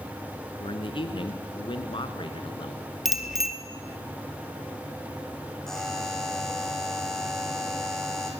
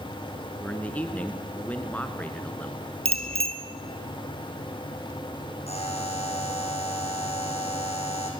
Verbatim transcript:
During the evening, the wind moderated a little.